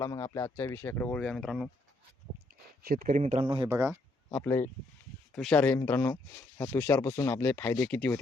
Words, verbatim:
मग आपल्या आजच्या विषयाकडे वळूया मित्रांनो. शेतकरी मित्रांनो, हे बघा आपले तुषार आहे मित्रांनो. ह्या तुषारपासून आपले फायदे किती होते